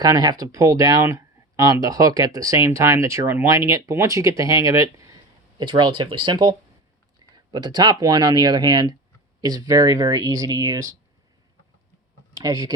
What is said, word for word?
kind of have to pull down on the hook at the same time that you're unwinding it. But once you get the hang of it, it's relatively simple. But the top one, on the other hand, is very, very easy to use. As you can